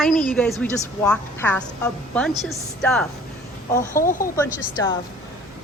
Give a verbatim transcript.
You guys, we just walked past a bunch of stuff, a whole, whole bunch of stuff